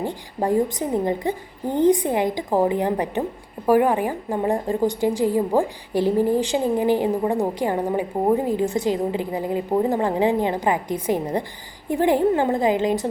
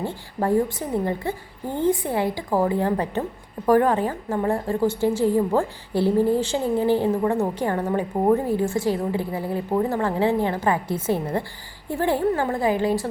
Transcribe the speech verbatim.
Biopsy നിങ്ങൾക്ക് easy ആയിട്ട് code ചെയ്യാൻ പറ്റും. എപ്പോഴും അറിയാം, നമ്മൾ ഒരു ക്വസ്റ്റ്യൻ ചെയ്യുമ്പോൾ എലിമിനേഷൻ എങ്ങനെ എന്ന് കൂടെ നോക്കിയാണ് നമ്മൾ എപ്പോഴും വീഡിയോസ് ചെയ്തുകൊണ്ടിരിക്കുന്നത്, അല്ലെങ്കിൽ എപ്പോഴും നമ്മൾ അങ്ങനെ തന്നെയാണ് പ്രാക്ടീസ് ചെയ്യുന്നത്. ഇവിടെയും നമ്മൾ ഗൈഡ് ലൈൻസ്